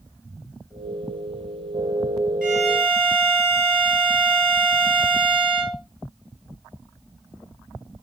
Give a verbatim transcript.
(no speech)